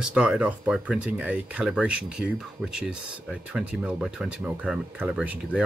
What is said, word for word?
I started off by printing a calibration cube, which is a twenty mil by twenty mil calibration cube. They